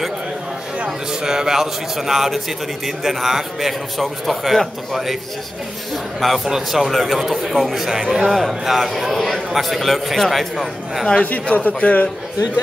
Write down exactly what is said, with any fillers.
Dus uh, wij hadden zoiets van, nou, dat zit er niet in, Den Haag, Bergen op Zoom is toch, uh, ja. toch wel eventjes. Maar we vonden het zo leuk dat we toch gekomen zijn. Ja. Ja, hartstikke leuk, geen ja. spijt van. Ja, nou, je ziet dat het uh, niet